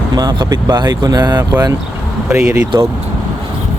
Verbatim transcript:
mga kapitbahay ko na kuan, prairie dog.